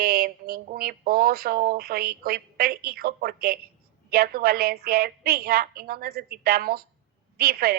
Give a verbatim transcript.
eh, ningún hiposo, uso ICO, hiper ICO, porque ya su valencia es fija y no necesitamos diferenciar.